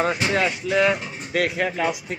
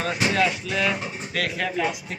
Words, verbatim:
সরাসরি আসলে দেখে কাছ থেকে